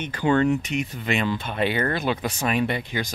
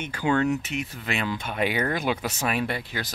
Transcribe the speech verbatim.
Acorn teeth vampire. Look, the sign back here says